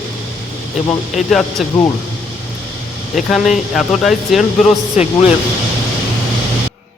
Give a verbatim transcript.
এবং এটা হচ্ছে গুড়। এখানে এতটাই সেন্ট বেরোচ্ছে গুড়ের,